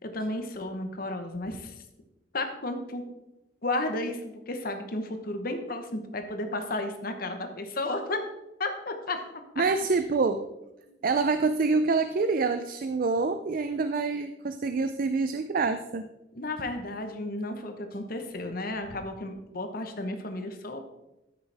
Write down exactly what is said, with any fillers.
Eu também sou rancorosa, mas tá quando tu guarda isso, porque sabe que em um futuro bem próximo tu vai poder passar isso na cara da pessoa. Mas, tipo, ela vai conseguir o que ela queria. Ela te xingou e ainda vai conseguir o serviço de graça. Na verdade, não foi o que aconteceu, né? Acabou que boa parte da minha família eu sou